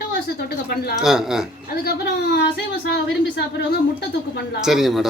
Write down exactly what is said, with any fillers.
முட்டை வச தொட்டுக்க பண்ணலாம். அதுக்கப்புறம் அசைவ விரும்பி சாப்பிடுறவங்க முட்டை தொக்கு பண்ணலாம். சரிங்க மேடம்.